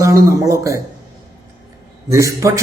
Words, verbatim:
അതാണ് നമ്മളൊക്കെ നിഷ്പക്ഷ